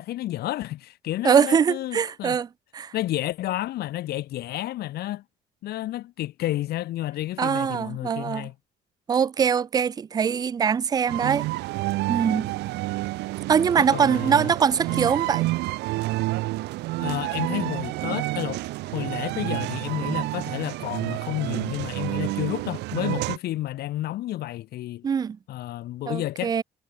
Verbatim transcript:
thấy nó dở rồi, kiểu, nó Ừ, nó cứ, ờ, ừ. nó dễ đoán mà nó giả giả mà nó nó nó kỳ kỳ sao, nhưng mà riêng cái phim này thì mọi Ờ, người ờ, khen ờ. hay. OK, OK, chị thấy đáng xem đấy. Ừm. Ơ nhưng mà nó còn nó nó còn xuất chiếu không vậy? Ờ, em thấy hồi Tết, à, lộn, hồi lễ tới giờ thì em nghĩ là có thể là còn mà không nhiều, nhưng mà em nghĩ là chưa rút đâu. Với một cái phim mà đang nóng như vậy thì Ừm. ờ, bữa giờ chắc OK.